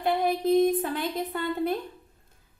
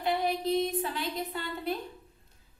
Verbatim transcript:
है कि समय के साथ में